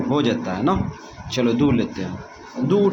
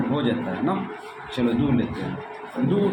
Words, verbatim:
हो जाता है ना। चलो दूध लेते हैं। दूध